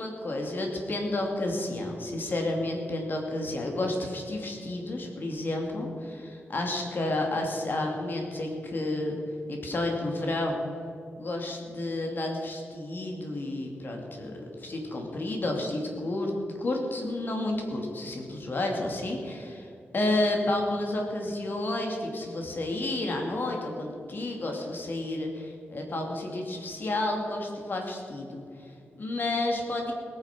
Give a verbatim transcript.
Uma coisa, eu depende da ocasião, sinceramente depende da ocasião. Eu gosto de vestir vestidos, por exemplo. Acho que há, há momentos em que, e principalmente no verão, gosto de andar de vestido e pronto, vestido comprido ou vestido curto. Curto, não muito curto, assim pelos joelhos, assim. Uh, para algumas ocasiões, tipo se vou sair à noite ou contigo, ou se vou sair uh, para algum sítio especial, gosto de levar vestido. Mas pode